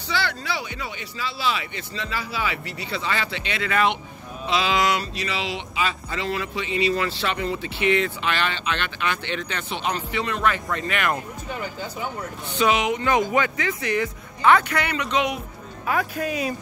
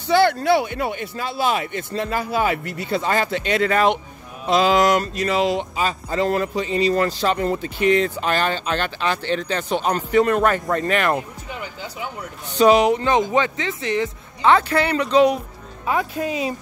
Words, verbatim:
Sir, no, no, it's not live. It's not, not live because I have to edit out. Um, you know, I, I don't want to put anyone shopping with the kids. I I, I got to, I have to edit that. So I'm filming right right now. What you got right there? That's what I'm worried about. So no, what this is, I came to go. I came